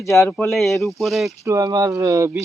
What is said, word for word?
যার ফলে এর উপরে একটু আমার